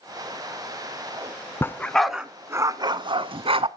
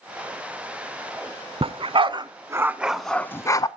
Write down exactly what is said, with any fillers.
(no speech)